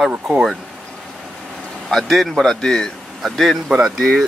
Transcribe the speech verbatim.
I recording. I didn't, but I did. I didn't, but I did.